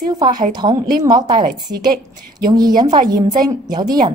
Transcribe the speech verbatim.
消化系統黏膜帶嚟刺激，容易引發炎症，有啲人